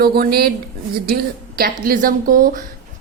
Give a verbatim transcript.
लोगों ने कैपिटलिज्म को